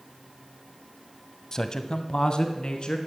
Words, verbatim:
Such a composite nature